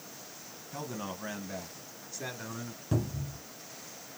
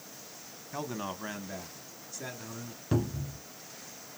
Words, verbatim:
Helgenov ran back, sat down in